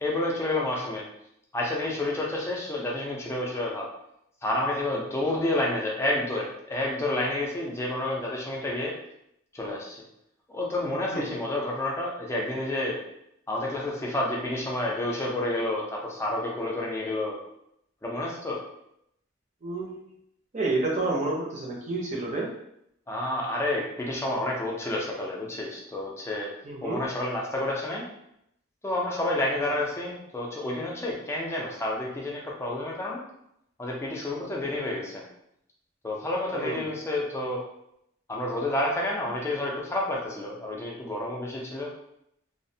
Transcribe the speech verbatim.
এই বলে চলে গেলাম ওয়াশরুমে। আয়সা দেখি শরীরচর্চা শেষ, দাঁতের সঙ্গে ছুটে বসে ভাব। স্যার আমাকে দেখে দৌড় দিয়ে লাইনে যায়, এক দৌড়ে এক দৌড়ে লাইনে গেছি, যে কোনো রকম জাতীয় সঙ্গীতটা গিয়ে চলে আসছি। ও তোর মনে আছে সেই মজার ঘটনাটা, যে একদিন ওই যে আমাদের ক্লাসের সিফাত যে পিটির সময় বেহুশ হয়ে পড়ে গেল, তারপর স্যার ওকে কোলে করে নিয়ে গেল, ওটা মনে আছে তোর? উম, এই এটা তো আমার মনে পড়তেছে না, কি হয়েছিল রে? আহ আরে পিটির সময় অনেক রোদ ছিল সকালে, বুঝছিস তো হচ্ছে। হুম ও হুম। মনে হয় সকালে নাস্তা করে আসে নাই। তো আমরা সবাই লাইনে দাঁড়ায় আছি। তো হচ্ছে ওই দিন হচ্ছে কেন যেন স্যারদের কি যেন একটা প্রবলেমের কারণে আমাদের পিটি শুরু করতে দেরি হয়ে গেছে। তো ভালো কথা, হুম। দেরি হয়েছে তো আমরা রোদে দাঁড়ায় থাকায় না অনেকেরই ধর একটু খারাপ লাগতেছিল, আর ওই দিন একটু গরমও বেশি ছিল।